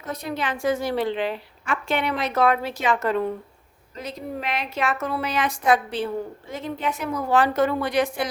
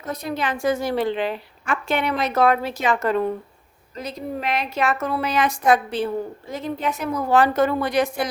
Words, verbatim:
Question के answers नहीं मिल रहे। आप कह रहे हैं माय गॉड मैं क्या करूं, लेकिन मैं क्या करूं, मैं यहाँ स्टक भी हूँ, लेकिन कैसे मूव ऑन करूं, मुझे इससे